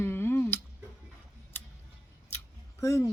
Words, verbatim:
พึ่ง